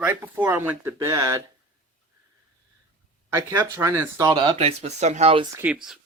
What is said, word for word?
right before I went to bed, I kept trying to install the updates, but somehow it keeps